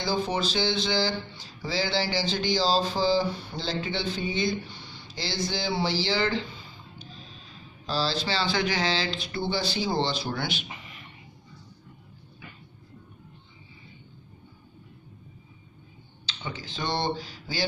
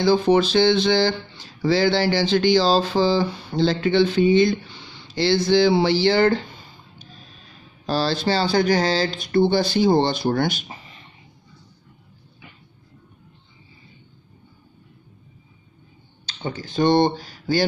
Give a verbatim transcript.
the forces uh, where the intensity of uh, electrical field is uh, measured. uh, इसमें answer जो है to का सी होगा students. Okay, so we are